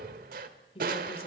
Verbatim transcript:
He opens